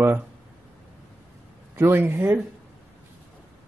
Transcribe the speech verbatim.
Uh, drilling head.